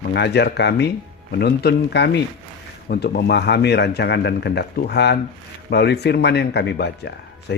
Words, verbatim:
mengajar kami, menuntun kami untuk memahami rancangan dan kehendak Tuhan melalui firman yang kami baca.